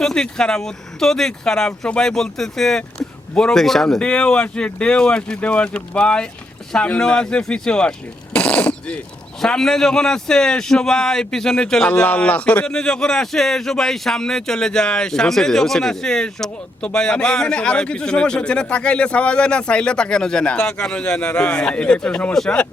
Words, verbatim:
অত্যধিক খারাপ, অত্যধিক খারাপ। সবাই বলতেছে বড় বড় ঢেউ আসে, ঢেউ আসে, ঢেউ আসে। ভাই সামনেও আসে, পিছেও আসে। সামনে যখন আসে সবাই পিছনে চলে যায়, পিছনে যখন আসে সবাই সামনে চলে যায়, সামনে যখন আসে তো ভাই আবার আরো কিছু সমস্যা হচ্ছে না, তাকাইলে ছাওয়া যায় না, চাইলে তাকানো যায় না, তাকানো যায় না। এটা একটা সমস্যা।